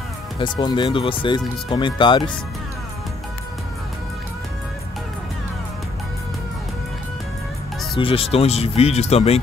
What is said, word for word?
respondendo vocês nos comentários. Sugestões de vídeos também